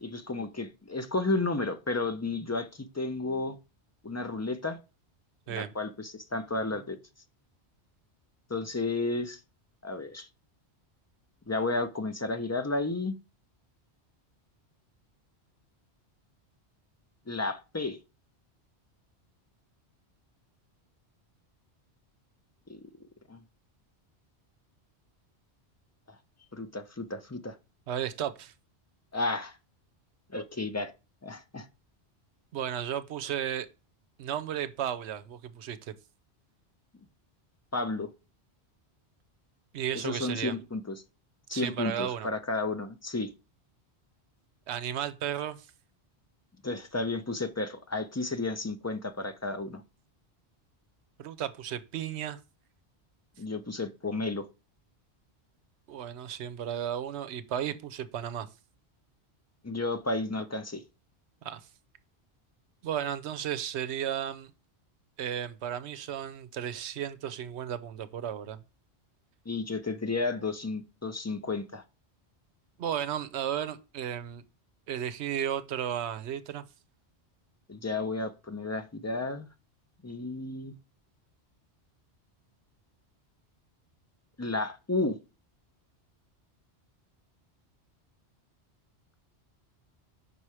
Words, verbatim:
Y pues como que escoge un número, pero di, yo aquí tengo una ruleta en la Eh, cual pues están todas las letras. Entonces, a ver, ya voy a comenzar a girarla ahí. La P. Eh, ah, fruta, fruta, fruta. a ver, stop. Ah, ok, dale. Bueno, yo puse nombre Paula. ¿Vos qué pusiste? Pablo. ¿Y eso Esos qué son sería? cien puntos. cien cien para cada puntos uno. para cada uno. Sí, Animal, perro. entonces también puse perro. Aquí serían cincuenta para cada uno. Fruta puse piña. Yo puse pomelo. Bueno, cien para cada uno. Y país puse Panamá. Yo país no alcancé. Ah. Bueno, entonces sería... eh, para mí son trescientos cincuenta puntos por ahora. Y yo tendría doscientos cincuenta. Bueno, a ver, eh, elegí otra letra. Ya voy a poner a girar. Y la U.